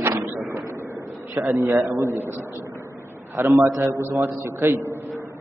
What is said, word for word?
sha'ani ya abin da ya kasance har mata ya kusa mata ce kai